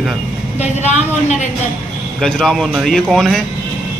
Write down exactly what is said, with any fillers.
गजराम और नरेंद्र। गजराम और नरेंद्र, ये कौन है?